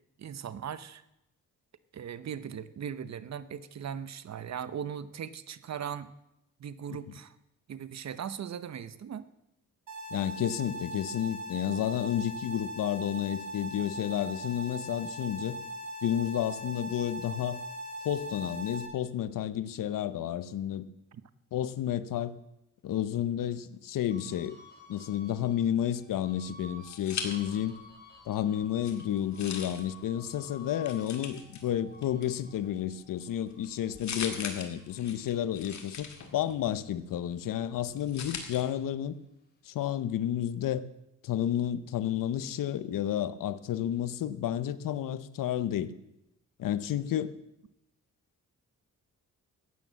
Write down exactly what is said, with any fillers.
insanlar e, birbirler, birbirlerinden etkilenmişler. Yani onu tek çıkaran bir grup gibi bir şeyden söz edemeyiz, değil mi? Yani kesinlikle kesinlikle ya zaten önceki gruplarda ona etki ediyor şeylerde. Şimdi mesela düşününce günümüzde aslında böyle daha post dönemdeyiz. Post metal gibi şeyler de var. Şimdi post metal özünde şey bir şey nasıl diyeyim daha minimalist bir anlayışı benimsiyor. İşte müziğin daha minimal duyulduğu bir anlayış benimsese de hani onu böyle progresifle birleştiriyorsun. Yok içerisinde black metal yapıyorsun. Bir şeyler yapıyorsun. Bambaşka bir kalıntı. Yani aslında müzik janralarının şu an günümüzde tanımlı, tanımlanışı ya da aktarılması bence tam olarak tutarlı değil. Yani çünkü